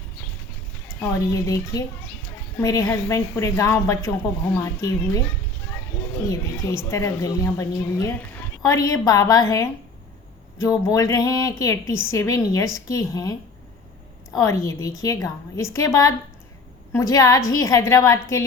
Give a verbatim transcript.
और ये देखिए मेरे हस्बैंड पूरे गांव बच्चों को घुमाते हुए, ये देखिए इस तरह गलियां बनी हुई है। और ये बाबा हैं जो बोल रहे हैं कि सत्तासी इयर्स के हैं। और ये देखिए गांव। इसके बाद मुझे आज ही हैदराबाद के लिए